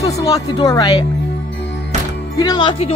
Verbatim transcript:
supposed to lock the door right. You didn't lock the door.